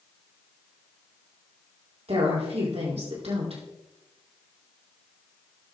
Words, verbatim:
There are few things that don't.